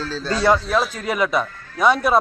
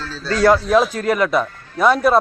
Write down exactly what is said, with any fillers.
ഇയാൾ ഇയാളെ ചിരിയല്ലട്ടാ ഞാൻ